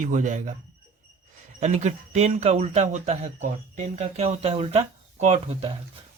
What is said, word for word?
हो जाएगा, यानी कि टेन का उल्टा होता है कॉट। टेन का क्या होता है उल्टा? कॉट होता है।